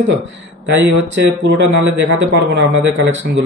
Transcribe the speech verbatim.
তো, তাই হচ্ছে পুরোটা নালে দেখাতে পারবো না আপনাদের কালেকশনগুলো।